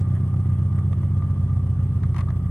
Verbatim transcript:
(no speech)